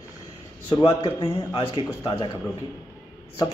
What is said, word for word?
शुरुआत करते हैं आज के कुछ ताज़ा खबरों की। सब